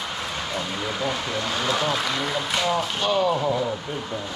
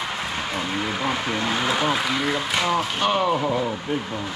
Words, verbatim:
Oh, Milwaukee, Milwaukee, Milwaukee. Oh, big ball.